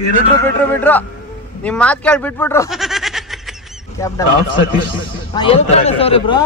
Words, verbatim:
ಬಿಟ್ರು ಬಿಟ್ರು ಬಿಟ್ರು ನಿಮ್ ಮಾತ್ ಕೇಳಿ ಬಿಟ್ಬಿಟ್ರು.